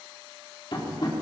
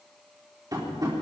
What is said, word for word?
(no speech)